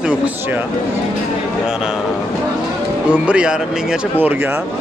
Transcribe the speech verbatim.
o'qizcha. Ana o'n bir yarim minggacha borgan.